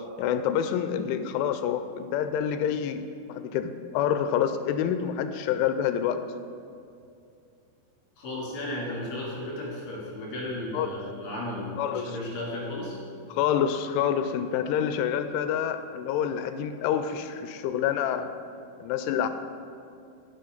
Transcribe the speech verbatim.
يعني انت بايثون اللي خلاص هو ده ده اللي جاي بعد كده. ار خلاص قدمت ومحدش شغال بها دلوقتي خالص يعني انت مش واخد فكرتك في في مجال ال- خالص العمل، مفيش حد خالص بيشتغل فيها خالص. خالص خالص. انت هتلاقي اللي شغال فيها ده اللي هو القديم قوي في الش- في الشغلانه، الناس اللي